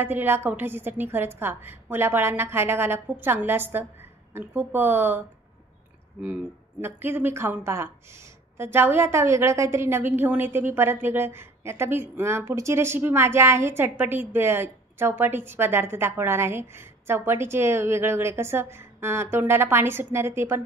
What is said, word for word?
नवरात्रीला कवठाची चटणी खरंच खा, मुलाबाळांना खायला घाला, खूप चांगलं असतं आणि खूप नक्की तुम्ही खाऊन पहा. तर जाऊया आता, वेगळं काहीतरी नवीन घेऊन येते मी परत वेगळं. आता मी पुढची रेसिपी माझ्या आहे चटपटी चौपाटीचे पदार्थ दाखवणार आहे. चौपाटीचे वेगळे वेगळे कसं तोंडाला पाणी सुटणारे ते पण